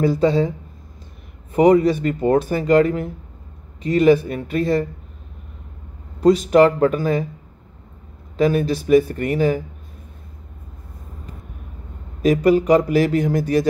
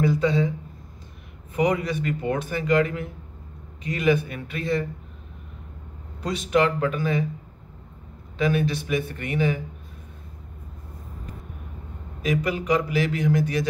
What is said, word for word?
मिलता है। Four USB ports हैं गाड़ी में, कीलेस एंट्री है, पुश स्टार्ट बटन है, टेन इंच डिस्प्ले स्क्रीन है, एप्पल कारप्ले भी हमें दिया